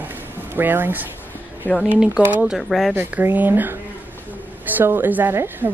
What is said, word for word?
railings. You don't need any gold or red or green. So is that it?